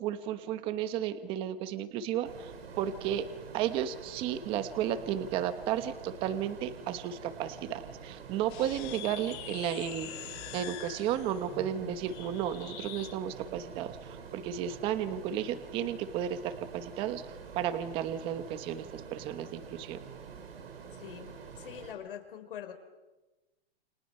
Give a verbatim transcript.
full, full, full con eso de, de la educación inclusiva, porque a ellos sí la escuela tiene que adaptarse totalmente a sus capacidades. No pueden negarle la, el, la educación, o no pueden decir como no, nosotros no estamos capacitados, porque si están en un colegio tienen que poder estar capacitados para brindarles la educación a estas personas de inclusión. Sí, sí, la verdad concuerdo.